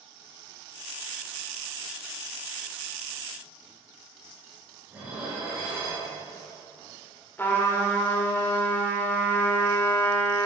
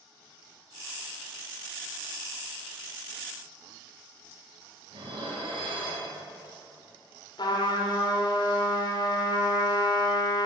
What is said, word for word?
(no speech)